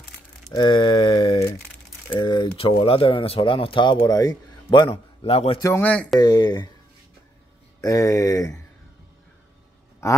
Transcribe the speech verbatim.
Eh, eh, el chocolate venezolano estaba por ahí. Bueno, la cuestión es... Eh, eh,